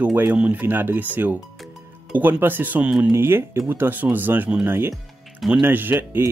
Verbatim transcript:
ou wè yon moun vin adresse ou. Ou kon pense son moun niye, et pourtant son zange moun nan ye. Moun nan